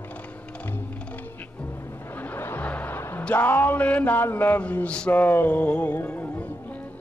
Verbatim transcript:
Darling, I love you so.